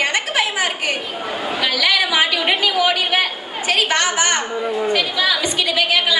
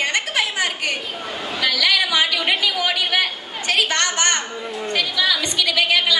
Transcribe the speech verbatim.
எனக்கு பயமா இருக்கு. நல்லா என்ன மாட்டி விட்டு நீ ஓடிடுவ. சரி வா வா. சரி வா மிஸ் கிட்ட போய் கேட்கலாம்.